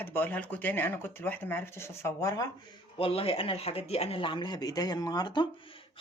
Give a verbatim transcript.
بقولها لكم تاني، انا كنت لوحدي ما عرفتش اصورها والله. انا الحاجات دي انا اللي عاملاها بايديا النهارده.